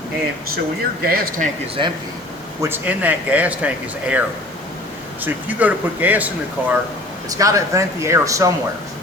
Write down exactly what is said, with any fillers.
And so when your gas tank is empty, what's in that gas tank is air. So if you go to put gas in the car, it's got to vent the air somewhere.